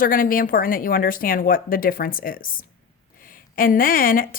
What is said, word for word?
are going to be important that you understand what the difference is. And then